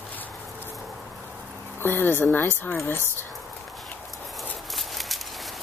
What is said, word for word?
That is a nice harvest.